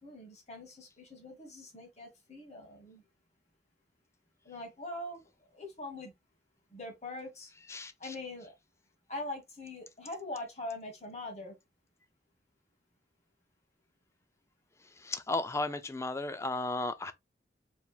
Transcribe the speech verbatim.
Hmm, this kind of suspicious. What does the snake cat feed on? And like, well, each one with their perks. I mean, I like to have you watched How I Met Your Mother. Oh, How I Met Your Mother. Uh,